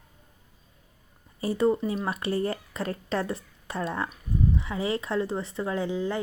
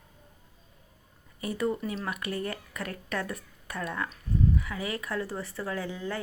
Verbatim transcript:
ಇದು ನಿಮ್ಮ ಮಕ್ಕಳಿಗೆ ಕರೆಕ್ಟಾದ ಸ್ಥಳ. ಹಳೆ ಕಾಲದ ವಸ್ತುಗಳೆಲ್ಲ